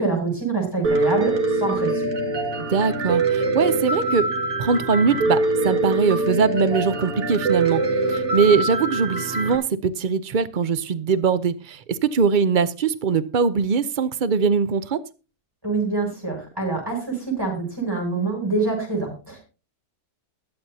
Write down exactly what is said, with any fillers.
que la routine reste agréable sans pression. D'accord. Ouais, c'est vrai que prendre trois minutes, bah, ça me paraît, heu, faisable même les jours compliqués finalement. Mais j'avoue que j'oublie souvent ces petits rituels quand je suis débordée. Est-ce que tu aurais une astuce pour ne pas oublier sans que ça devienne une contrainte? Oui, bien sûr. Alors, associe ta routine à un moment déjà présent.